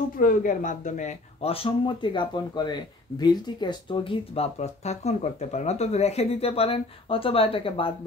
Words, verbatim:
সুপ্রয়োগের মাধ্যমে অসম্মতি জ্ঞাপন করে বিলটিকে স্থগিত বা প্রত্যাখ্যান করতে পারেন, অর্থাৎ রেখে দিতে পারেন অথবা এটাকে বাদ